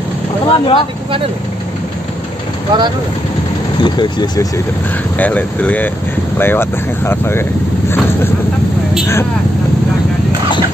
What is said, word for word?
Teman ya. Tikungannya lho. Barang lho. Iya iya iya iya. Eh lihat dulu lewat.